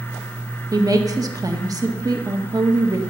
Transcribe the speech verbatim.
He makes his claim simply on Holy Writ.